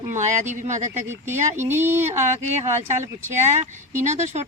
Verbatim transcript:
ਮਾਇਆ ਦੀ ਵੀ ਮਦਦ ਕੀਤੀ ਆ। ਇਨੀ ਆ ਕੇ ਹਾਲ ਚਾਲ ਪੁੱਛਿਆ। ਇਹਨਾਂ ਤੋਂ